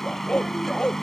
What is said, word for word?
(no speech)